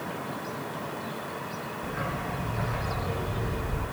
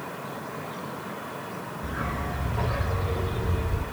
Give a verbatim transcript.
(no speech)